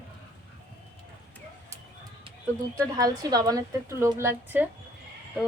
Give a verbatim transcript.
তো দুধটা ঢালছি, বাবানের তো একটু লোভ লাগছে, তো